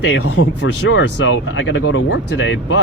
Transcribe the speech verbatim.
day home for sure. So I got to go to work today, but